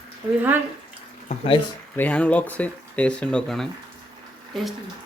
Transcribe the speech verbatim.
Rihan Rihan vlogs taste ഉണ്ടോക്കാണ്.